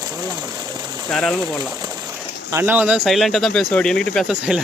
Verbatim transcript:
தாராளமாக போடலாம். அண்ணா வந்தால் சைலண்ட்டாக தான் பேசுவாடி, என்கிட்ட பேச சைலண்ட்.